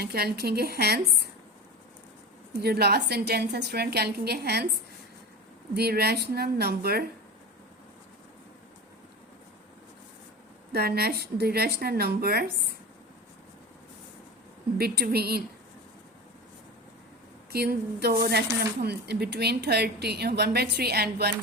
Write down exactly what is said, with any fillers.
क्या लिखेंगे, hence, जो लास्ट सेंटेंस है स्टूडेंट क्या लिखेंगे, hence the rational number the the rational numbers between किन दो rational number between thirty one by three and one